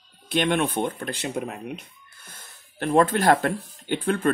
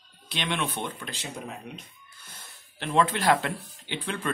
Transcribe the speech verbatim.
K M N O four, potassium permanganate, then what will happen? It will produce